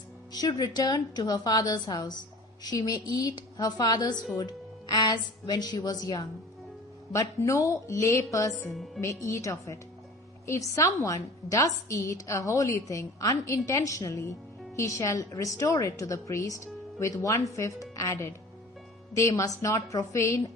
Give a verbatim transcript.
should return to her father's house, she may eat her father's food as when she was young. But no lay person may eat of it. If someone does eat a holy thing unintentionally, he shall restore it to the priest with one-fifth added. They must not profane